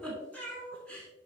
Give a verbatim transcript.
(no speech)